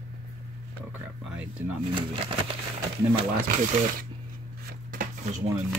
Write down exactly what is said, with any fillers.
Oh crap, I did not mean to move it. And then my last pickup was one of